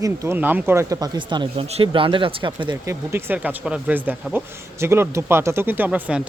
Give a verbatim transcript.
কিন্তু নাম করা একটা পাকিস্তানি ব্র্যান্ড, সেই ব্র্যান্ডের আজকে আপনাদেরকে বুটিক্সের কাজ করা ড্রেস দেখাবো, যেগুলোর দোপাট্টাতেও কিন্তু আমরা ফ্যান্ট